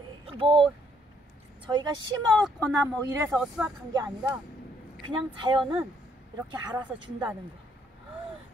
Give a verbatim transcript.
뭐 저희가 심었거나 뭐 이래서 수확한 게 아니라 그냥 자연은 이렇게 알아서 준다는 거.